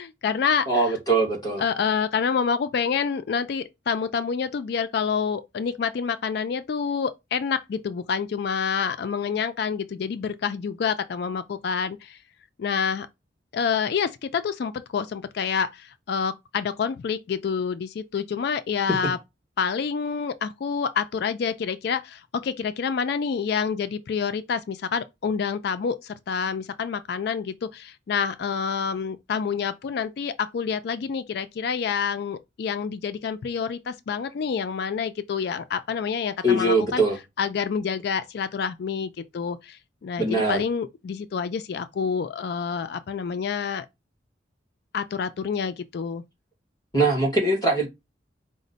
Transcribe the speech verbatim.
Karena Oh, betul betul. heeh, karena mamaku pengen nanti tamu-tamunya tuh biar kalau nikmatin makanannya tuh enak gitu, bukan cuma mengenyangkan gitu, jadi berkah juga kata mamaku kan. Nah, eee, iya kita tuh sempet kok, sempet kayak, eee, ada konflik gitu di situ. Cuma ya paling aku atur aja kira-kira, oke kira-kira mana nih yang jadi prioritas, misalkan undang tamu serta misalkan makanan gitu. Nah, mmm, tamunya pun nanti aku lihat lagi nih kira-kira yang yang dijadikan prioritas banget nih yang mana gitu, yang apa namanya, yang kata Setuju, mamaku kan betul. agar menjaga silaturahmi gitu. Nah, jadi Benar. paling di situ aja sih aku, eee, apa namanya, atur-aturnya gitu. Nah, mungkin ini terakhir